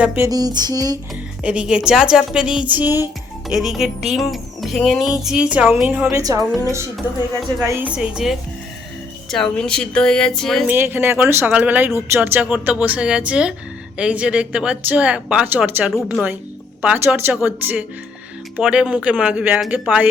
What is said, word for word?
চাপিয়ে দিয়েছি, এদিকে চা চাপিয়ে দিয়েছি, এদিকে ডিম ভেঙে নিয়েছি, চাউমিন হবে, চাউমিনও সিদ্ধ হয়ে গেছে গাইস। এই যে চাউমিন সিদ্ধ হয়ে গেছে। মেয়ে এখানে এখন সকালবেলায় রূপচর্চা করতে বসে গেছে, এই যে দেখতে পাচ্ছ, পা চর্চা, রূপ নয়, পা চর্চা করছে, পরে মুখে মাখবে, আগে পায়ে